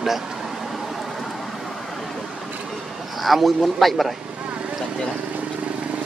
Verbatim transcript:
đó à mùi muốn đậy vào đây